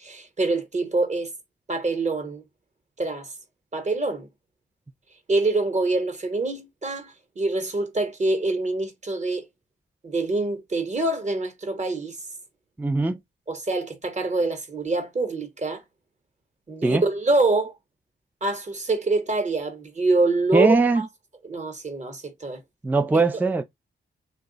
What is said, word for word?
Pero el tipo es papelón tras papelón. Él era un gobierno feminista y resulta que el ministro de, del Interior de nuestro país, uh-huh. o sea, el que está a cargo de la seguridad pública, ¿sí? violó a su secretaria, violó ¿Qué? a su... No, sí, no, sí, esto es... No puede esto... ser.